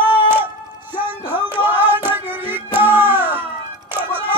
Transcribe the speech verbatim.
शंखवा नगरी का